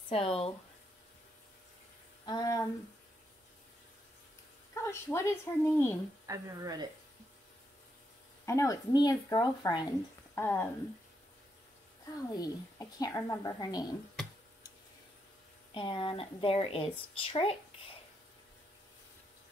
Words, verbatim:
So, um, gosh, what is her name? I've never read it. I know, it's Mia's girlfriend. Um, golly, I can't remember her name. And there is Trick.